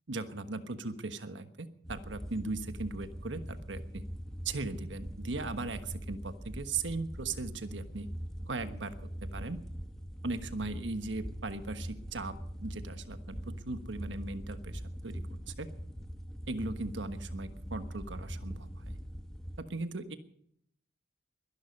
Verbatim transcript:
যখন আপনার প্রচুর প্রেশার লাগবে, তারপরে আপনি দুই সেকেন্ড ওয়েট করে তারপরে আপনি ছেড়ে দিবেন। দিয়ে আবার এক সেকেন্ড পর থেকে সেম প্রসেস যদি আপনি কয়েকবার করতে পারেন, অনেক সময় এই যে পারিপার্শ্বিক চাপ যেটা আসলে আপনার প্রচুর পরিমাণে মেন্টাল প্রেশার তৈরি করছে, এগুলো কিন্তু অনেক সময় কন্ট্রোল করা সম্ভব হয়। আপনি কিন্তু এই